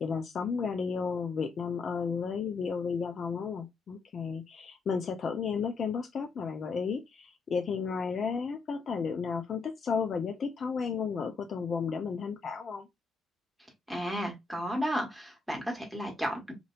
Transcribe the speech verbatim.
Vậy là sóng radio Việt Nam ơi với vê o vê Giao thông, đúng hông? Ô kê, mình sẽ thử nghe mấy kênh podcast mà bạn gợi ý. Vậy thì ngoài ra á, có tài liệu nào phân tích sâu và giao tiếp thói quen ngôn ngữ của từng vùng để mình tham khảo hông? À, có đó. Bạn có thể là chọn